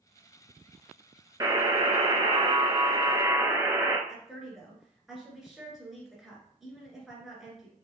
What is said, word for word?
At thirty, though, I shall be sure to leave the cup, even if I'm not empty